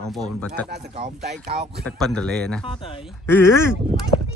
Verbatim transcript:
ông bồn bật tật tật phân từ lề nè.